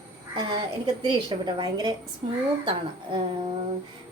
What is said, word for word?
എനിക്കൊത്തിരി ഇഷ്ടപ്പെട്ടു. ഭയങ്കര സ്മൂത്താണ്.